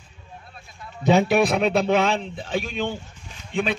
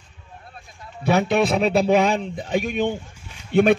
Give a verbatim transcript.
Diyan kayo sa may damuhan. Ayun yung, yung may